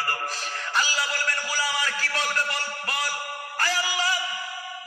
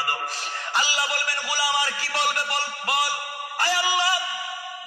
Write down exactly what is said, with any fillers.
আল্লাহ বলবেন গোলাম আর কি বলবে বল বল আয় আল্লাহ